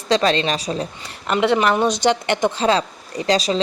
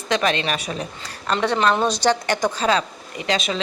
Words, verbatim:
বুঝতে পারি না আসলে আমরা যে মানুষজাত এত খারাপ এটা আসলে